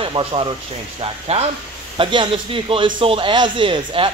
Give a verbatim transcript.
at marshall auto exchange dot com. Again, this vehicle is sold as is at